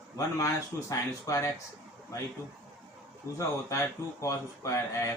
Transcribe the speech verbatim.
One minus two sine square x by two. दूसरा होता है टू कॉस स्क्वायर एक्स